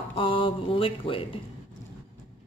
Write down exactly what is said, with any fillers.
of liquid.